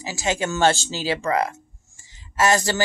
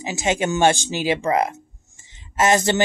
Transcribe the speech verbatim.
and take a much needed breath. As the